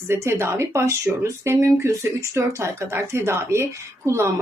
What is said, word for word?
size tedavi başlıyoruz ve mümkünse üç dört ay kadar tedaviyi kullanmak